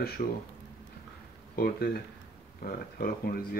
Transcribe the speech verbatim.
شو خورده بعد حالا خونریزی